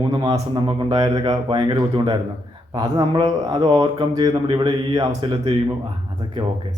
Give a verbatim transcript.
മൂന്ന് മാസം നമുക്കുണ്ടായിരുന്നൊക്കെ ഭയങ്കര ബുദ്ധിമുട്ടായിരുന്നു. അപ്പോൾ അത് നമ്മൾ അത് ഓവർകം ചെയ്ത് നമ്മളിവിടെ ഈ അവസ്ഥയിലെത്തി കഴിയുമ്പോൾ ആ അതൊക്കെ ഓക്കെ